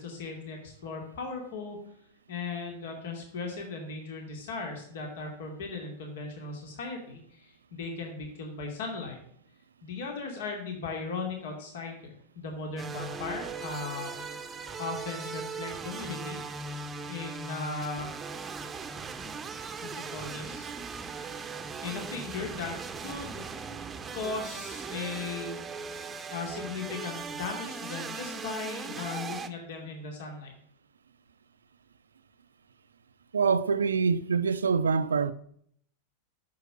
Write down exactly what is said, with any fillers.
to explore powerful and uh, transgressive and dangerous desires that are forbidden in conventional society. They can be killed by sunlight. The others are the Byronic outsider, the modern vampire, uh, often reflecting in, uh, in a figure that causes a, a significant damage just by uh, looking at them in the sunlight. Well, for me, traditional vampire